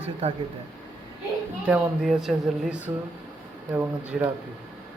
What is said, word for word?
কিছু থাকে, যেমন দিয়েছে যে লিচু এবং জিলাপি।